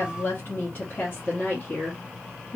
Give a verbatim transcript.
have left me to pass the night here.